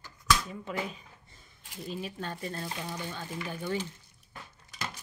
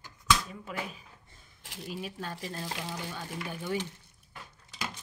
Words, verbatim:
Siyempre, iinit natin ano pa nga ba yung ating gagawin.